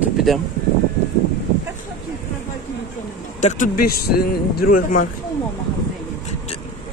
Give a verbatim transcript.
То підемо. Так що тут продавати нічого немає. Так тут більш других марк.